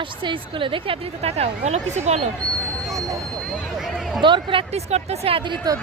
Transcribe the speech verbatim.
আসছে স্কুলে, দেখে আদ্রিত তাকাও, বলো কিছু বলো। দৌড় প্র্যাকটিস করতেছে আদ্রিত।